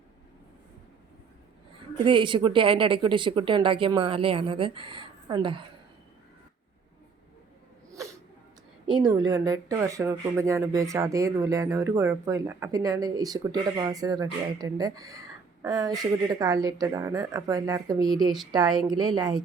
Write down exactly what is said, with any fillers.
ഇത് ഇശുക്കുട്ടി, അതിൻ്റെ ഇടയ്ക്കൂടി ഇശുക്കുട്ടി ഉണ്ടാക്കിയ മാലയാണത്. കണ്ടോ ഈ നൂല് കണ്ട് എട്ട് വർഷങ്ങൾക്ക് മുമ്പ് ഞാൻ ഉപയോഗിച്ച അതേ നൂല് തന്നെ, ഒരു കുഴപ്പമില്ല. അപ്പം ഞാൻ ഇശുക്കുട്ടിയുടെ പാഴ്സൽ റെഡി ആയിട്ടുണ്ട്. ഇശുക്കുട്ടിയുടെ കാലിലിട്ടതാണ്. അപ്പോൾ എല്ലാവർക്കും വീഡിയോ ഇഷ്ടമായെങ്കിൽ ലൈക്ക്